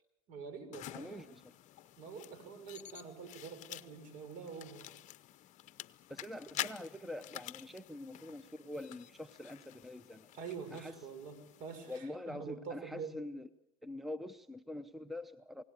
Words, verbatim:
ما غريبة معلش بصراحة. ما بقول لك هو النادي بتاعنا قلت جرب تروح للدولة هو بس انا بس انا على فكره يعني انا شايف ان مرتضى منصور هو الشخص الانسب لنادي الزمالك. ايوه انا حاسس والله فشخ والله انا العظيم انا متفق حاسس جدا. ان ان هو بص مرتضى منصور ده سبحان